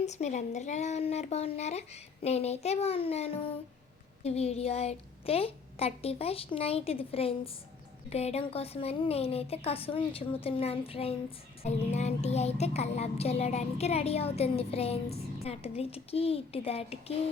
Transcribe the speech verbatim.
Friends, మీరందరూ ఎలా ఉన్నారు? బాగున్నారా? నేనైతే బాగున్నాను. ఈ వీడియో అయితే థర్టీ ఫస్ట్ నైట్ ఇది ఫ్రెండ్స్. వేయడం కోసమని నేనైతే కసువుని చిమ్ముతున్నాను ఫ్రెండ్స్. అల్వినా ఆంటీ అయితే కల్లాపు జల్లడానికి రెడీ అవుతుంది ఫ్రెండ్స్. అటు దిటికి ఇటు దాటికి